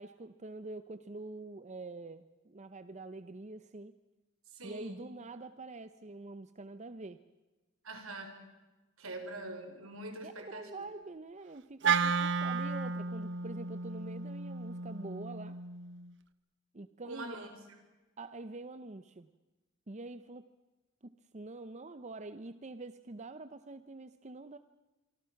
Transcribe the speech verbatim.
escutando, eu continuo é, na vibe da alegria, assim. E aí, do Sim. nada, aparece uma música nada a ver. Aham. Quebra muito a Quebra a expectativa. vibe, né? Eu fico assim frustrada. E outra, quando, por exemplo, eu tô no meio da minha música boa lá e Um caminhando, anúncio. a- aí vem o anúncio. E aí fala, putz, não, não agora. E tem vezes que dá pra passar e tem vezes que não dá.